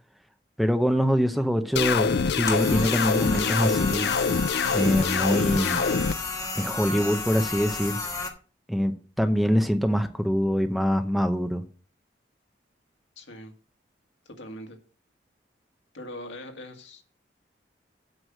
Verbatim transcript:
Pero con los Odiosos ocho, si bien tiene también elementos así, eh, muy en Hollywood, por así decir, eh, también le siento más crudo y más maduro. Sí, totalmente. Pero es, es